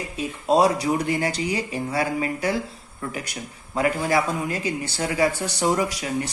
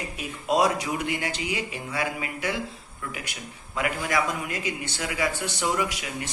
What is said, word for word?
एक और जोड देना चाहिए, एन्व्हायरमेंटल प्रोटेक्शन. मराठीमध्ये आपण म्हणूया की निसर्गाचं संरक्षण,